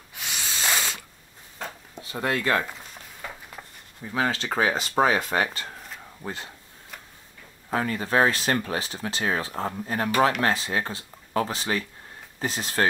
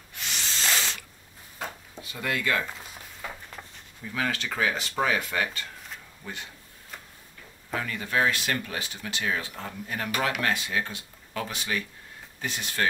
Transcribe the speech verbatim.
So there you go. We've managed to create a spray effect with only the very simplest of materials. I'm in a right mess here because obviously this is food.